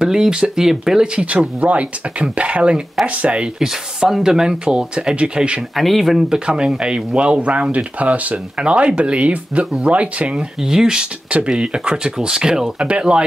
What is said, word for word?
believes that the ability to write a compelling essay is fundamental to education and even becoming a well-rounded person. And I believe that writing used to be a critical skill, a bit like